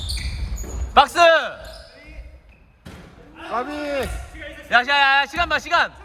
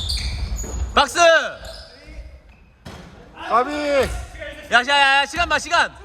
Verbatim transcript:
박스! 가비! 야, 야, 야, 시간 봐, 시간!